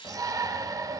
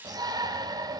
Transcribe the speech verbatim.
(no speech)